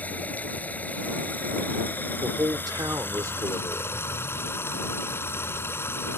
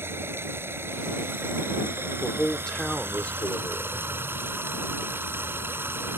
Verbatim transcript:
The whole town was full of oil.